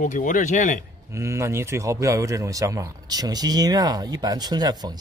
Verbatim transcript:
多给我点钱嘞。嗯，那你最好不要有这种想法。清洗人员啊，一般存在风险。